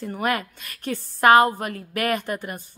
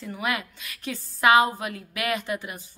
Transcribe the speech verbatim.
não é? Que salva, liberta, transforma.